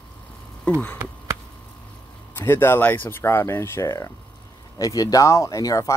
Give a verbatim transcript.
Ooh. Hit that like, subscribe, and share. If you don't, and you're a